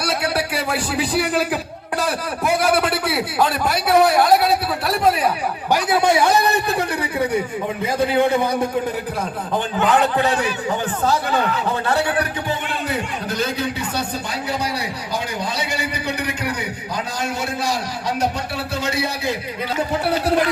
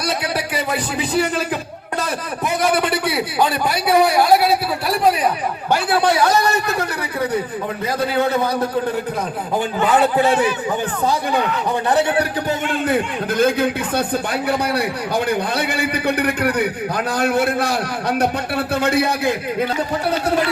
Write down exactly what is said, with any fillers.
കള്ളക്കെട്ടൊക്കെ വിഷയങ്ങൾക്ക് போகாத படிக்கு அவனை பயங்கரமாய் அலகழித்துக் கொண்டு தள்ளிப்பதையா பயங்கரமாய் அலகழித்துக் கொண்டிருக்கிறது. அவன் வேதனையோடு வாழ்ந்து கொண்டிருக்கிறான். அவன் வாழக்கூடாது, அவன் சாகணும், அவன் நரகத்திற்கு போகணும். இந்த லேகியோன் பிசாசு பயங்கரமான அவனை அலகழித்துக் கொண்டிருக்கிறது. ஆனால் ஒரு நாள் அந்த பட்டணத்தின் வழியாக நம்ம பட்டணத்தின்